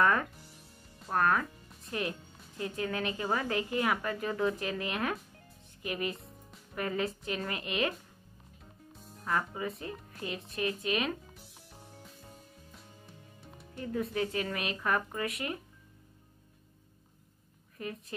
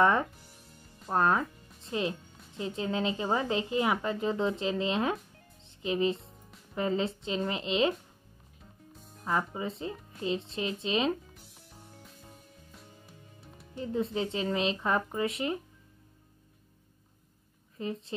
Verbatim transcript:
चार पाँच छः छः चेन देने के बाद देखिए यहाँ पर जो दो चेन दिए हैं इसके बीच पहले चेन में एक हाफ क्रोशे, फिर छः चेन, फिर दूसरे चेन में एक हाफ क्रोशे, फिर